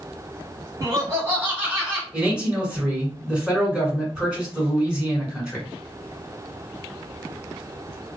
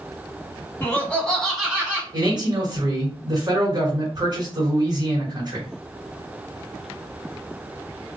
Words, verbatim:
In eighteen oh three, the federal government purchased the Louisiana country.